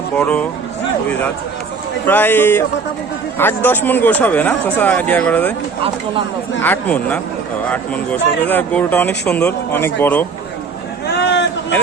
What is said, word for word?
বড় দুই দাঁত, প্রায় আট দশ মন গোশ হবে না চাচা, আইডিয়া করা যায়? আট মন না, আট মন গোশ হবে। গরুটা অনেক সুন্দর, অনেক বড়।